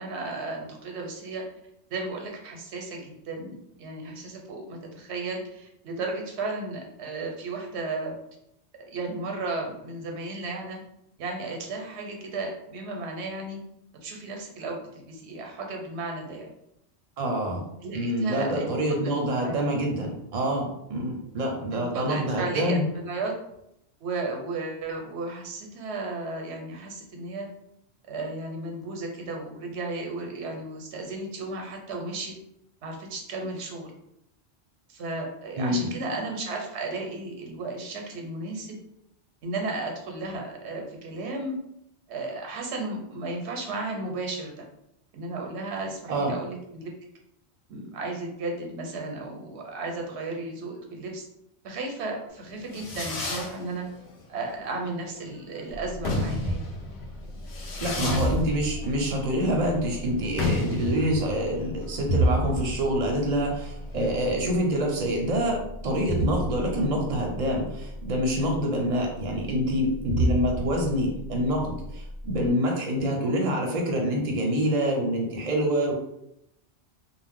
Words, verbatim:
أنا أنتقدها بس هي زي ما باقول لك حساسة جدًا، يعني حساسة فوق ما تتخيل، لدرجة فعلًا آآ في واحدة يعني مرّة من زمايلنا يعني يعني قالت لها حاجة كده بما معناه يعني طَب شوفي نَفْسِك الأول بتلبسي إيه، أو حاجة بالمعنى ده يعني. آه، إمم، لأ، لقيتها ده طريقة نقد انفجرت. هدّامة جدًا، آه، إمم، لأ، ده ده نقد انفجرت فعليًا هدّام. بالعياط و و وحسيتها يعني حست إن هي آآ يعني منبوذة كده ورجع ويعني واستأذنت يومها حتى ومشيت، ما عرفتش تكمّل شغل. فعشان إمم. كده أنا مش عارفة ألاقي الو الشكل المناسب إن أنا أدخل لها آآ في كلام آآ حاسة إنه ما ينفعش معاها المباشر ده، إن أنا أقول لها اسمحي لي آه. أقول لِك إن لبسِك م عايزة يتجدد مثلًا أو عايزة تغيّري ذوقِك في اللبس، فخايفة فخايفة جدًا بصراحة إن أنا أ أعمل نفس ال الأزمة معاها يعني. لأ، ما هو أنتِ مش مش هتقولي لها بقى أنتِ ش أنتِ آآ أنتِ بتقولي لي ص الست اللي معاكم في الشغل قالت لها آآ شوفي أنتِ لابسة إيه، ده طريقة نقد ولكن نقد هدّام، ده مش نقد بنّاء، يعني أنتِ أنتِ لمّا توازني النقد بالمدح أنتِ هتقولي لها على فكرة إن أنتِ جميلة وإن أنتِ حلوة